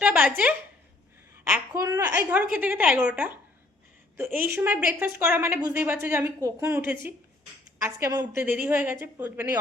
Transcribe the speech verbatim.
দশটা বাজে, এখন এই ধরো খেতে খেতে এগারোটা। তো এই সময় ব্রেকফাস্ট করা মানে বুঝতেই পারছো যে আমি কখন উঠেছি। আজকে আমার উঠতে দেরি হয়ে গেছে, মানে